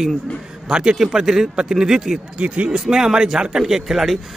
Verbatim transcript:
भारतीय टीम प्रतिनिधित्व की थी, उसमें हमारे झारखंड के खिलाड़ी